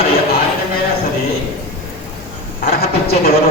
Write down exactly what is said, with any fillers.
ఆడినమైనా సరే అర్హత ఇచ్చేది ఎవరు?